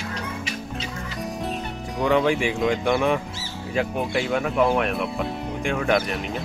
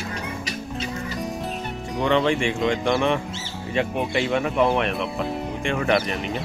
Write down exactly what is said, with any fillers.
ਚਕੋਰਾਂ ਬਾਈ ਦੇਖ ਲਓ ਇਦਾਂ ਨਾ ਜਾਂ ਕੋ ਕਈ ਵਾਰ ਨਾ ਕੌਮ ਆ ਜਾਂਦਾ ਉੱਪਰ ਉਹ ਤੇ ਉਹ ਡਰ ਜਾਂਦੀਆਂ।